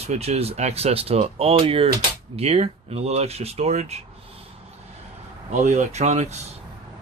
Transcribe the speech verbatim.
switches, access to all your gear, and a little extra storage. All the electronics.